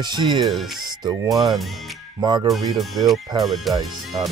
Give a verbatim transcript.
She is the one, Margaritaville Paradise out of